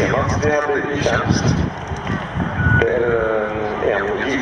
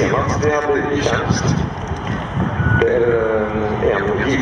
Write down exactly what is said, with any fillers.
Senast vi hade tjänst, det är en